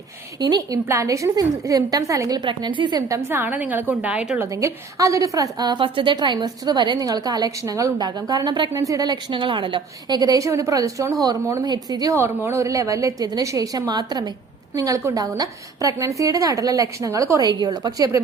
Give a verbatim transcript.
ഇനി implantation symptoms അല്ലെങ്കിൽ pregnancy symptoms ആണ് നിങ്ങൾക്ക് ഉണ്ടായിട്ടുള്ളതെങ്കിൽ അതൊരു ഫസ്റ്റത്തെ ട്രൈമസ്റ്റർ വരെ നിങ്ങൾക്ക് ആ ലക്ഷണങ്ങൾ ഉണ്ടാകാം. കാരണം പ്രഗ്നൻസിയുടെ ലക്ഷണങ്ങളാണല്ലോ. ഏകദേശം ഒരു പ്രൊജസ്ട്രോൺ ഹോർമോണും എച്ച് സി ജി ഹോർമോണും ഒരു ലെവലിൽ എത്തിയതിനു ശേഷം മാത്രമേ നിങ്ങൾക്കുണ്ടാകുന്ന പ്രഗ്നൻസിയുടേതായിട്ടുള്ള ലക്ഷണങ്ങൾ കുറയുകയുള്ളൂ. പക്ഷേ